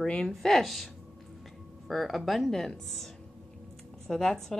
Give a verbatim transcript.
green fish for abundance. So that's what